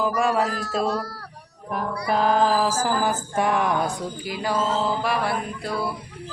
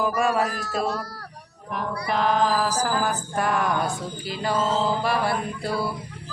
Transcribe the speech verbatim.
భవంతు లోకా సమస్తా సుఖినో భవంతు।